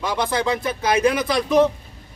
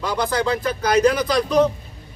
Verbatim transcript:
बाबासाहेबांच्या कायद्यानं चालतो